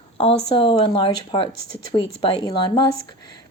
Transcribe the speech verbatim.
also in large parts to tweets by Elon Musk,